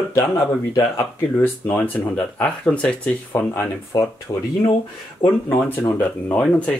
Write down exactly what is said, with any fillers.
Wird dann aber wieder abgelöst neunzehnhundertachtundsechzig von einem Ford Torino und neunzehnhundertneunundsechzig